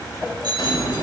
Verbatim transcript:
(no speech)